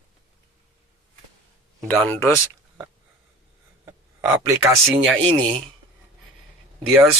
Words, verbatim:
Dan terus aplikasinya ini dia